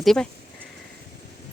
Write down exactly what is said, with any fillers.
ती बाय